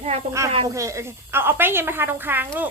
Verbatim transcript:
ทาตรงคางโอเคโอเคเอาเอาแป้งเย็นมาทาตรงคางลูก